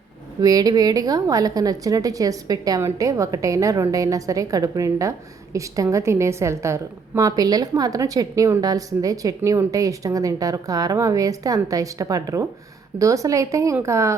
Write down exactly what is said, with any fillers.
వేడి వేడిగా వాళ్ళకి నచ్చినట్టు చేసి పెట్టామంటే ఒకటైనా రెండైనా సరే కడుపు నిండా ఇష్టంగా తినేసి వెళ్తారు. మా పిల్లలకు మాత్రం చట్నీ ఉండాల్సిందే. చట్నీ ఉంటే ఇష్టంగా తింటారు. కారం అవి వేస్తే అంత ఇష్టపడరు. దోశలు అయితే ఇంకా